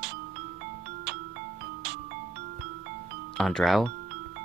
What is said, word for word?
On Drow?